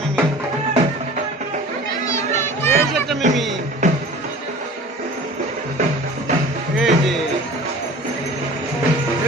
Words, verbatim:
এই যে একটা মিমি, এই যে